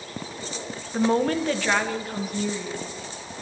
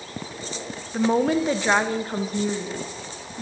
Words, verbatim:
The moment the dragon comes near you.